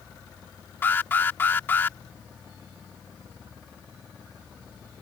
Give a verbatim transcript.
(no speech)